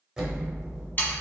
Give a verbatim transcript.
(no speech)